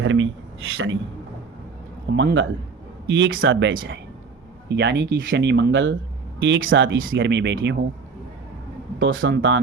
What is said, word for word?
घर में शनि मंगल एक साथ बैठ जाए, यानी कि शनि मंगल एक साथ इस घर में बैठे हों तो संतान